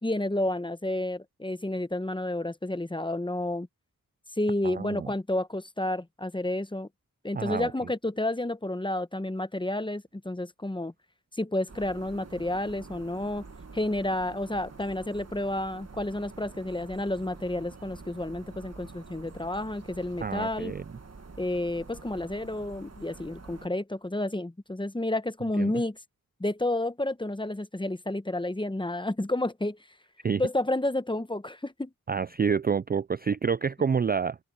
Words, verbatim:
quiénes lo van a hacer, eh, si necesitas mano de obra especializada o no, si, bueno, Ah, cuánto va a costar hacer eso. Entonces ah, ya como ok. que tú te vas yendo por un lado también materiales, entonces como si puedes crear nuevos materiales o no, generar, o sea, también hacerle prueba cuáles son las pruebas que se le hacen a los materiales con los que usualmente pues en construcción se trabajan, que es el Ah, ok. metal, eh, pues como el acero y así, el concreto, cosas así. Entonces mira que es como un Entiendo. mix de todo, pero tú no sales especialista literal ahí sí en nada, es como que pues Sí, tú aprendes de todo un poco. así de todo un poco. Sí, creo que es como la